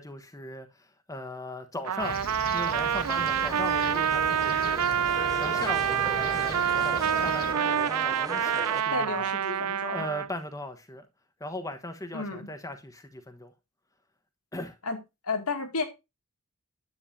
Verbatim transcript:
就是呃早上，因为我要上班嘛，早上我就看自己，然后下午再聊十几分钟，呃半个多小时，然后晚上睡觉前再下去十几分钟。呃呃，但是变